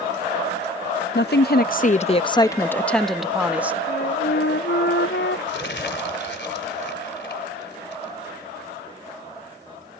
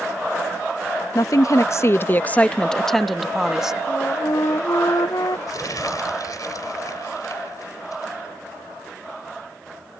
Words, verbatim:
Nothing can exceed the excitement attendant upon it.